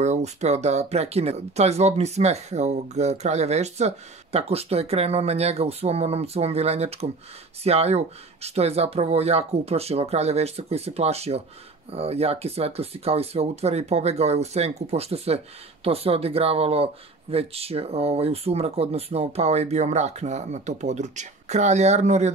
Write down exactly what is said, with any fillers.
uspeo da prekine taj zlobni smeh ovog kralja vešca, tako što je krenuo na njega u svom onom svom vilenjačkom sjaju, što je zapravo jako uplašilo kralja vešca koji se plašio jake svetlosti kao i sve utvare i pobegao je u senku, pošto se to sve odigravalo već ovaj, u sumrak, odnosno pao je bio mrak na, na to područje. Kralj Ernor je